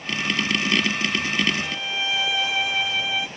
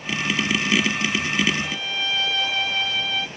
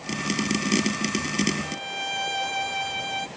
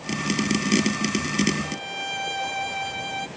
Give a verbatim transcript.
(no speech)